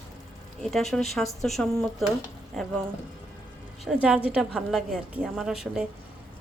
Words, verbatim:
এটা আসলে স্বাস্থ্যসম্মত এবং আসলে যার যেটা ভাল লাগে আর কি। আমার আসলে